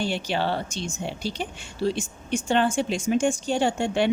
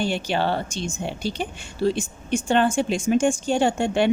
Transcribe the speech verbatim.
या क्या चीज़ है, ठीक है। तो इस इस तरह से प्लेसमेंट टेस्ट किया जाता है। देन